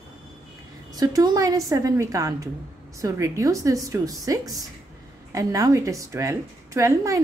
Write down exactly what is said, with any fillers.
So two minus seven we can't do. So reduce this to six, and now it is twelve. twelve minus